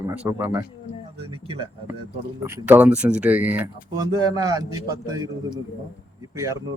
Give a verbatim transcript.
சூப்பர்ண்ணே. அது நிக்கல, அது தொடர்ந்து தொடர்ந்து செஞ்சுட்டே இருக்கீங்க. அப்போ வந்து என்ன அஞ்சு பத்து இருபதுன்னு இருக்கும், இப்போ இரநூறு